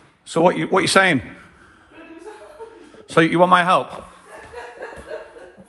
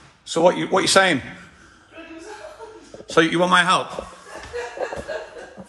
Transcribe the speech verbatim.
So what you what are you saying? So you want my help?